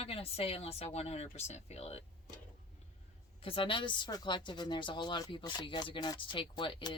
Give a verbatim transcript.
I'm not going to say unless I one hundred percent feel it. Because I know this is for a collective and there's a whole lot of people, so you guys are going to have to take what is